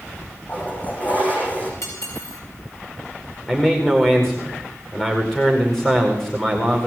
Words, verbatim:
I made no answer, and I returned in silence to my lava